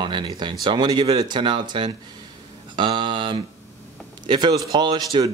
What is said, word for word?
on anything. So I'm going to give it a ten out of ten. Um, if it was polished, it would